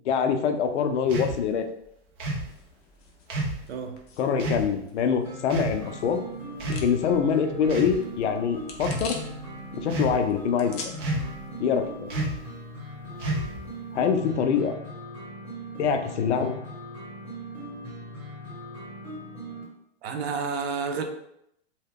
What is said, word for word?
جه عليه فجاه وقرر ان هو يواصل ايران. اه قرر يكمل مع انه سمع الاصوات اللي سبب ما لقيته كده ايه يعني فكر بشكله عادي لكنه عايز يقرا كده. هل في طريقه تعكس اللعبه؟ انا غير